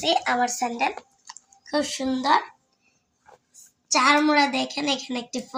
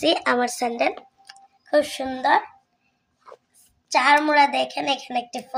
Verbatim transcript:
আমার স্যান্ডেল খুব সুন্দর চার মোড়া। দেখেন এখানে একটি